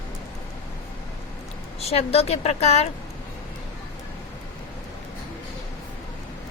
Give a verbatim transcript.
शब्दों के प्रकार,